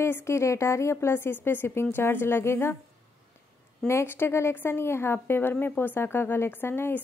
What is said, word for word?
इसकी रेट आ रही है, प्लस इस पे शिपिंग चार्ज लगेगा। नेक्स्ट कलेक्शन ये हाफ पेवर में पोशाक का कलेक्शन है।